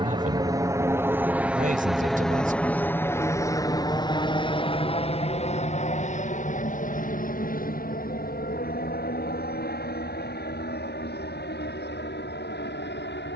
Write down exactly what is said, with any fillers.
Often, way sensitive to music.